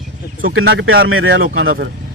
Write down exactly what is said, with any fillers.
ਸੋ ਕਿੰਨਾ ਕੁ ਪਿਆਰ ਮਿਲ ਰਿਹਾ ਲੋਕਾਂ ਦਾ ਫਿਰ?